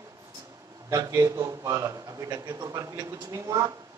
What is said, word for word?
डकैतों पर। अभी डकैतों पर के लिए कुछ नहीं हुआ,